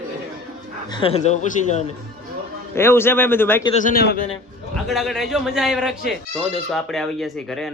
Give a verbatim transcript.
જો પૂછી જાવ ને એવું છે ભાઈ બધું. બાકી તો છે ને આગળ આગળ રહેજો, મજા આવી રાખશે. તો દોસ્તો આપણે આવી ગયા છીએ ઘરે.